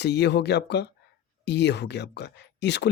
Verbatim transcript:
अच्छा ये हो गया आपका, ये हो गया आपका। इसको